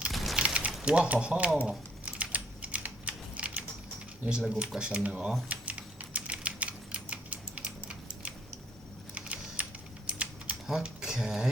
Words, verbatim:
Łohoho! Nieźle główka siadnęła. Okej. Okay.